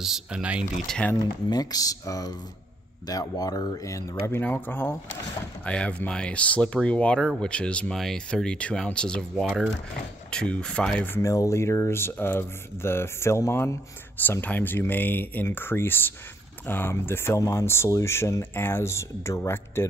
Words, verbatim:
is a ninety ten mix of that water and the rubbing alcohol. I have my slippery water, which is my thirty-two ounces of water to five milliliters of the Filmon. Sometimes you may increase um, the Filmon solution as directed